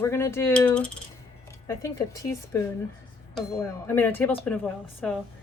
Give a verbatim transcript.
We're gonna do, I think, a teaspoon of oil. I mean, a tablespoon of oil. So